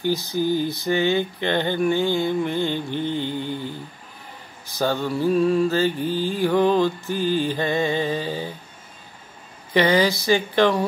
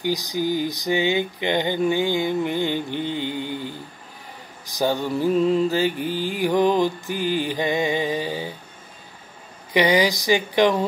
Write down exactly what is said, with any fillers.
किसी से कहने में भी शर्मिंदगी होती है, कैसे कहूँ